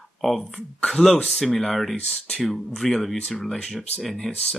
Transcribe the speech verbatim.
of close similarities to real abusive relationships in his